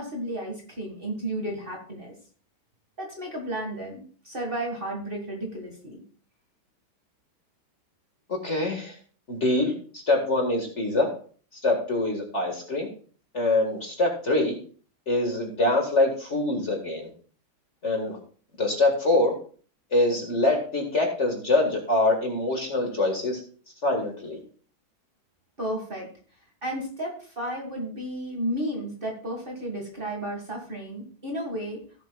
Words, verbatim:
Possibly ice cream included happiness. Let's make a plan then. Survive heartbreak ridiculously. Okay, deal. Step one is pizza, step two is ice cream, and step three is dance like fools again. And the step four is let the cactus judge our emotional choices silently. Perfect. And step five would be memes that perfectly describe our suffering in a way